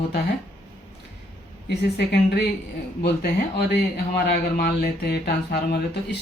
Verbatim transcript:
होता है, इसे सेकेंडरी बोलते हैं। और हमारा अगर मान लेते हैं ट्रांसफार्मर है तो इस